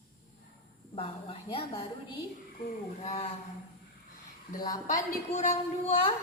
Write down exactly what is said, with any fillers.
Bawahnya baru dikurang. delapan dikurang dua